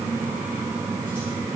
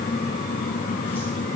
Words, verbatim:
(no speech)